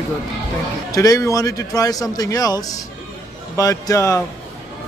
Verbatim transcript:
Good, thank you. Today we wanted to try something else, but uh,